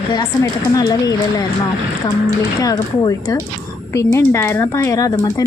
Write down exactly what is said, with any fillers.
ആ സമയത്തൊക്കെ നല്ല വെയിലല്ലായിരുന്നോ, കംപ്ലീറ്റ് ആകെ പോയിട്ട് പിന്നെ ഉണ്ടായിരുന്ന പയർ അതുമ്പോൾ തന്നെ